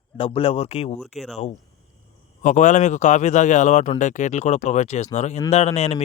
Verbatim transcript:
డబ్బులు ఎవరికి ఊరికే రావు. ఒకవేళ మీకు కాఫీ తాగే అలవాటు ఉంటే కేటిల్ కూడా ప్రొవైడ్ చేస్తున్నారు. ఇందాక నేను